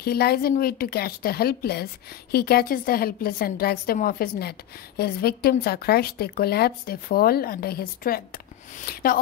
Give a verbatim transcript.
He lies in wait to catch the helpless. He catches the helpless and drags them off his net. His victims are crushed, they collapse, they fall under his strength. Now,